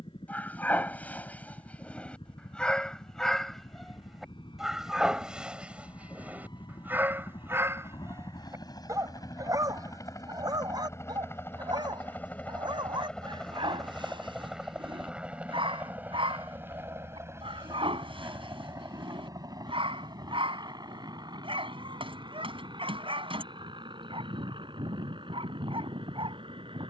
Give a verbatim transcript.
(no speech)